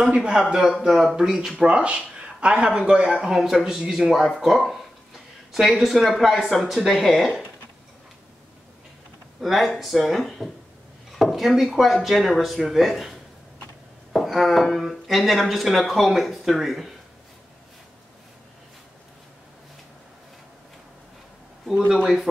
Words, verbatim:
Some people have the, the bleach brush. I haven't got it at home, so I'm just using what I've got. So you're just going to apply some to the hair. Like so. You can be quite generous with it. Um, and then I'm just going to comb it through. All the way from